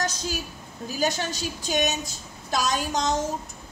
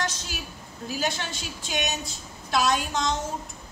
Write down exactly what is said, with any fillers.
relationship, relationship change, time out,